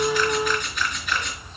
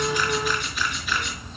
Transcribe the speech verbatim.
(no speech)